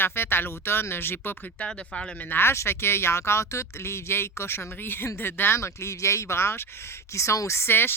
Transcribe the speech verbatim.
En fait, à l'automne, j'ai pas pris le temps de faire le ménage. Fait qu'il y a encore toutes les vieilles cochonneries dedans, donc les vieilles branches qui sont sèches